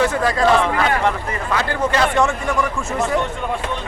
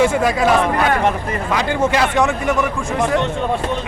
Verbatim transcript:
দেখেন মাটির মুখে আজকে অনেক দিনের পরে খুশি হয়েছে।